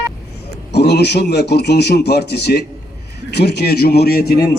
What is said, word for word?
Kuruluşun ve Kurtuluşun Partisi, Türkiye Cumhuriyeti'nin